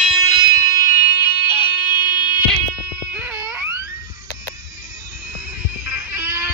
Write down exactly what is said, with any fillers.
(no speech)